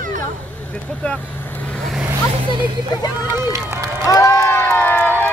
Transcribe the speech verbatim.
C'est trop tard. Ah, c'est l'équipe qui a